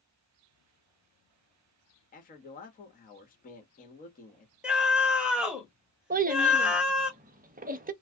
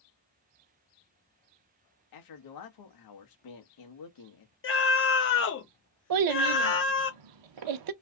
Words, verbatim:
After a delightful hour spent in looking at... ¡No! Hola, amigo. Estoy